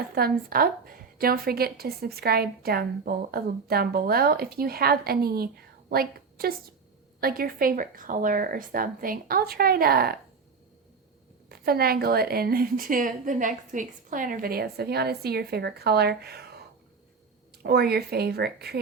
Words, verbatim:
a thumbs up. Don't forget to subscribe down below, down below. If you have any, like, just like your favorite color or something, I'll try to finagle it into the next week's planner video. So if you want to see your favorite color or your favorite creative